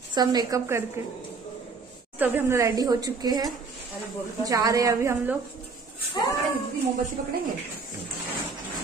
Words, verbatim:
सब मेकअप करके। तो अभी हम लोग रेडी हो चुके हैं, जा रहे हैं अभी हम लोग। मोमबत्ती पकड़ेंगे।